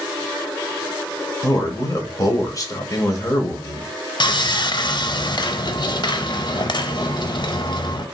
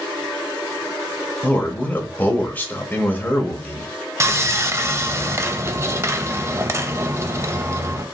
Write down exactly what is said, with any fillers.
Lord, what a bore stopping with her will be.